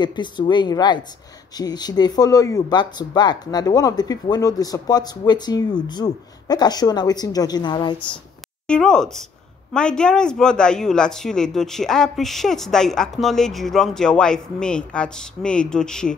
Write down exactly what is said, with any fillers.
epistle wey he write, she she dey follow you back to back. Now the one of the people wey know the support wetin you do. Make I show na wetin Georgina write. He wrote, "My dearest brother, you Latiule Edochie, I appreciate that you acknowledge you wronged your wife May at May Edochie.